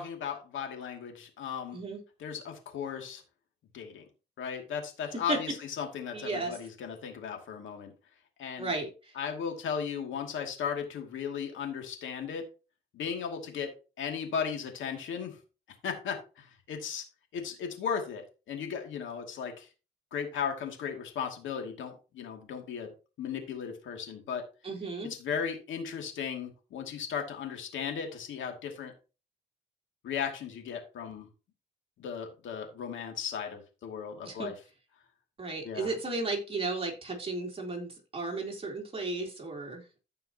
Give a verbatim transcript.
talking about body language, um, Mhm. there's, of course, dating, right? That's that's obviously something that's Yes. everybody's gonna think about for a moment, and Right. I will tell you, once I started to really understand it, being able to get anybody's attention, it's it's it's worth it, and you got you know, it's like, great power comes great responsibility. Don't, you know, don't be a manipulative person, but Mhm. it's very interesting once you start to understand it to see how different reactions you get from the the romance side of the world of life. Right. Is Yeah. it something like, you know, like touching someone's arm in a certain place or